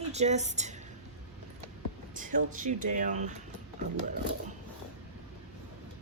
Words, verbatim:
Let me just tilt you down a little.